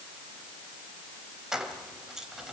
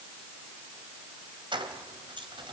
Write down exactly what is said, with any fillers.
(no speech)